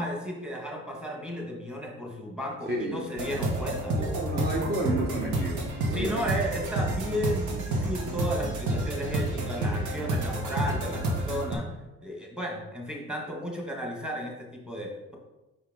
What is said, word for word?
a decir que dejaron pasar miles de millones por sus bancos sí. y no se dieron cuenta. No hay todo el mundo metido. Sí, no, es, está bien y todas las explicaciones éticas, las acciones laborales de las personas. Eh, bueno, en fin, tanto mucho que analizar en este tipo de